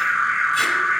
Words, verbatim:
(no speech)